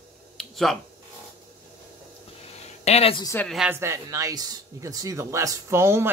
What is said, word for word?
So, and as I said, it has that nice, you can see the less foam.